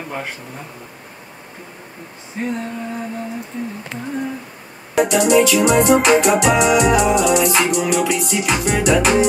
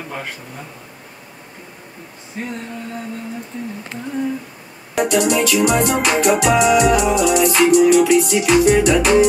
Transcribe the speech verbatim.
Başlığından. Exatamente, mas não foi capaz. Sigo meu princípio verdadeiro.